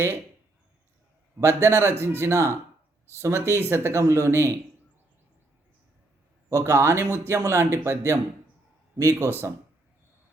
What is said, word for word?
బద్దెన రచించిన సుమతీ శతకంలోనే ఒక ఆణిముత్యము లాంటి పద్యం మీకోసం.